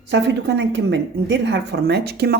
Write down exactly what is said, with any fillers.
صافي دوكا انا نكمل ندير لها الفرماج كما